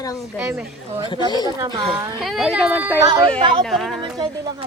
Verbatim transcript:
Parang gano'n. Eme. Oh, grabe ka naman. Eme naman. Tao pa rin naman siya, di lang